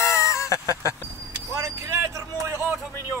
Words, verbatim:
Wat een knijtermooie auto, mignon.